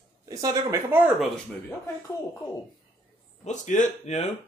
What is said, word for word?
They said they're going to make a Mario Brothers movie. Okay, cool, cool. Let's get, you know,